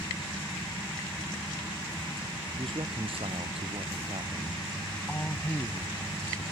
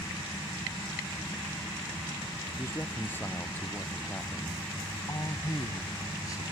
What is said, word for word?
He's reconciled to what has happened. All hail